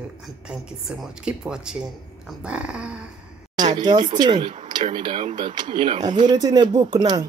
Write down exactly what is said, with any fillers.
And thank you so much. Keep watching. And bye. Just trying to tear me down, but you know. I've written a book now.